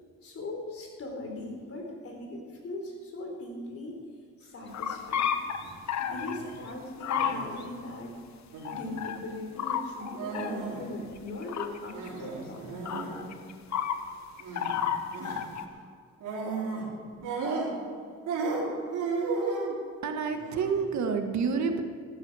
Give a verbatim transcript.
So sturdy, but elegant feels so deeply satisfying. These hands they remind me that the durability is really important, not just the quantity. And I think uh, durability